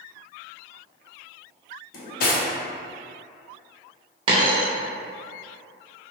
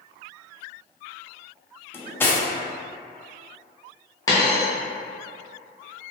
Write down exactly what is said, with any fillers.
(no speech)